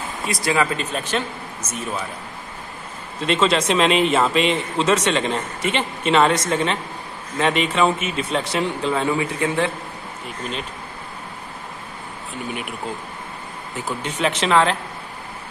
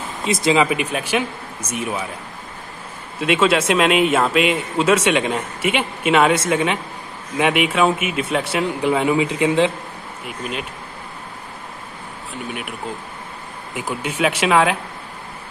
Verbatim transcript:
किस जगह पे डिफ्लेक्शन जीरो आ रहा है। तो देखो जैसे मैंने यहाँ पे उधर से लगना है, ठीक है, किनारे से लगना है। मैं देख रहा हूँ कि डिफ्लेक्शन गैल्वेनोमीटर के अंदर, एक मिनट वन मिनट रुको, देखो डिफ्लेक्शन आ रहा है,